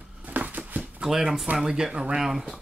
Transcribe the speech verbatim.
Glad I'm finally getting around